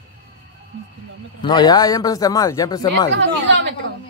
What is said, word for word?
No, ya, ya empezaste mal, ya empezaste mal. kilómetros.